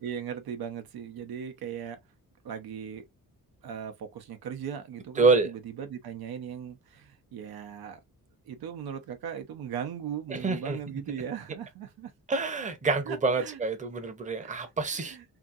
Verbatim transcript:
Iya ngerti banget sih. Jadi kayak lagi, eee, fokusnya kerja gitu kan, Betul. tiba-tiba ditanyain yang ya itu menurut Kakak itu mengganggu mengganggu banget gitu ya? Ganggu banget sih, Kak, itu bener-bener yang, "Apa sih?"